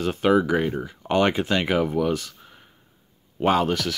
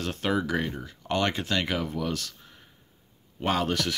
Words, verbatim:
As a third grader, all I could think of was, wow, this is